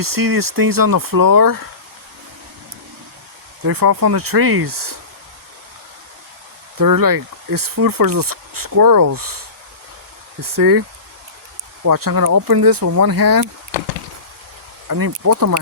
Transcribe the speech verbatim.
You see these things on the floor? They fall from the trees. They're like, it's food for the squirrels. You see? Watch, I'm gonna open this with one hand. I need both of my